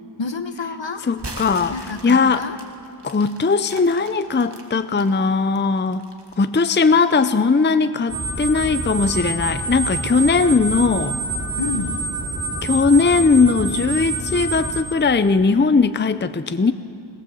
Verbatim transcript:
のぞみさんはそっか。いや、今年何買ったかな。今年まだそんなに買ってないかもしれない。なんか去年の、うん、去年のじゅういちがつぐらいに日本に帰った時に